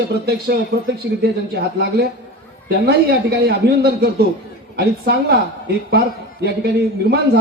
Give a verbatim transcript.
प्रत्यक्ष प्रत्यक्षरित्या ज्यांचे हात लागले त्यांनाही या ठिकाणी अभिनंदन करतो आणि चांगला एक पार्क या ठिकाणी निर्माण झाला।